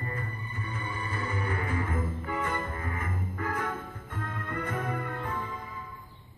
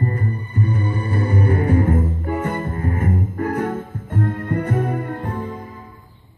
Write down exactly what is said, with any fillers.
(no speech)